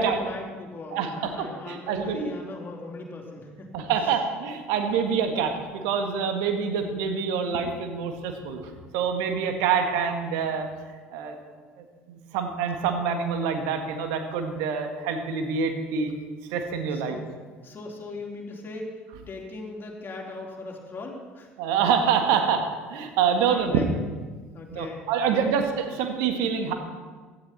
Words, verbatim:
and maybe I'm a homely person. And maybe a cat, because uh, maybe the maybe your life is more stressful. So maybe a cat and uh, uh, some and some animal like that, you know, that could uh, help alleviate the stress in your life. So, so, so you mean to say taking the cat out for a stroll? Uh, no, no, no, no. Okay. I, I ju- just simply feeling happy.